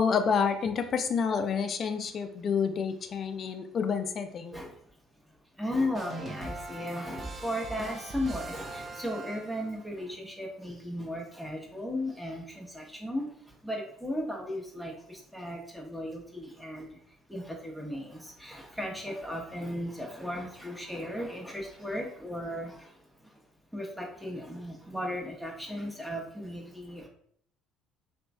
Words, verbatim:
About interpersonal relationship, do they change in urban setting? Oh, yeah, I see. Um, For that, somewhat. So, urban relationship may be more casual and transactional, but core values like respect, loyalty, and empathy remains. Friendship often form through shared interest work or reflecting modern adaptations of community